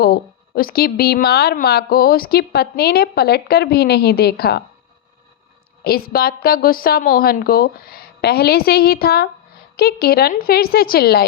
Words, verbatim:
उसकी बीमार माँ को उसकी पत्नी ने पलटकर भी नहीं देखा। इस बात का गुस्सा मोहन को पहले से ही था कि किरण फिर से चिल्लाई।